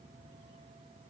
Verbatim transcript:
(no speech)